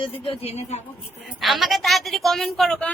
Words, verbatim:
যদি কেউ জেনে থাকো আমাকে তাড়াতাড়ি কমেন্ট করো।